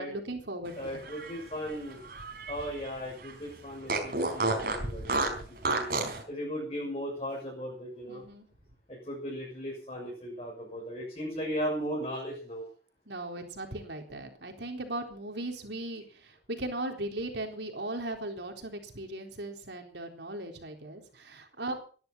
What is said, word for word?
Looking forward Uh, to it. it would be fun. Oh yeah, it would be fun if you could look forward. If you could, if you could give more thoughts about it, you know, Hmm. it would be literally fun if you talk about that. It seems like you have more knowledge now. No, it's nothing like that. I think about movies, we we can all relate, and we all have a lots of experiences and uh, knowledge, I guess. Uh,